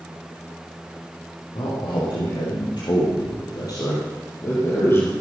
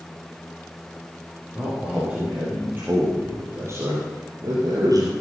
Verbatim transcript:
How often have you told yourself that there is